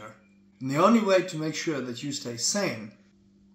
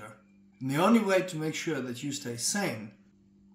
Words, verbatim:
And the only way to make sure that you stay sane